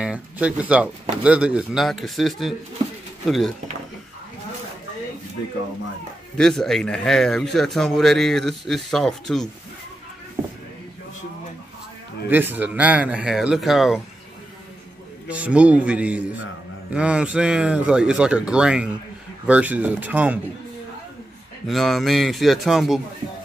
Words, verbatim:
And check this out. The leather is not consistent. Look at this. Big almighty. This is eight and a half. You see how tumble that is? It's, it's soft too. Yeah. This is a nine and a half. Look how smooth it is. You know what I'm saying? It's like it's like a grain versus a tumble. You know what I mean? See that tumble?